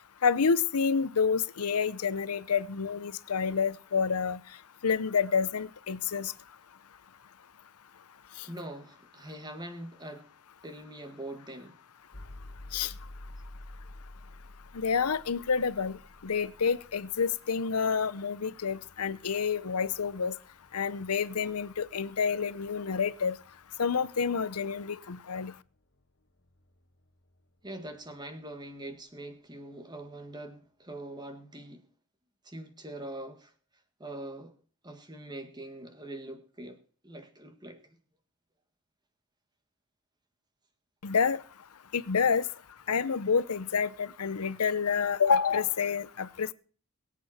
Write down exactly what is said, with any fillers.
Have you seen those A I generated movie trailers for a film that doesn't exist? No, I haven't. Uh, tell me about them. They are incredible. They take existing uh, movie clips and A I voiceovers and weave them into entirely new narratives. Some of them are genuinely compelling. Yeah, that's a mind blowing. It's make you uh, wonder uh, what the future of uh, of filmmaking will look uh, like. Look like. It does. It does. I am uh, both excited and little uh, appreciative